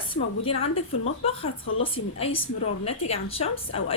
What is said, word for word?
موجودين عندك في المطبخ هتخلصي من اي اسمرار ناتج عن شمس او اي